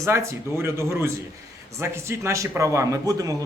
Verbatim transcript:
До уряду Грузії. Захистіть наші права, ми будемо